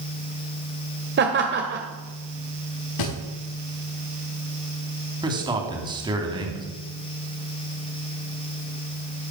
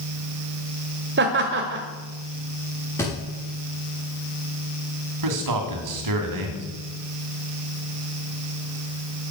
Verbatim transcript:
Chris stopped and stared at him.